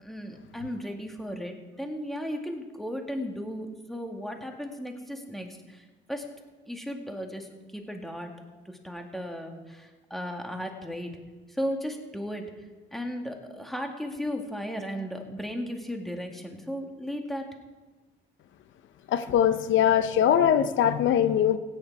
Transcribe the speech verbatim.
Mm, I'm ready for it. Then yeah, you can go it and do. So what happens next is next. First, you should uh, just keep a dot to start a, a art, right? So just do it. And uh, heart gives you fire, and uh, brain gives you direction. So lead that. Of course, yeah, sure, I will start my new